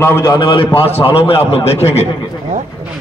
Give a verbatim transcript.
चुनाव आने वाले पांच सालों में आप लोग देखेंगे